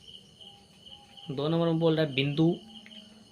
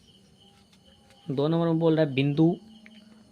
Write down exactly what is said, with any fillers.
दो नंबर में बोल रहा है बिंदु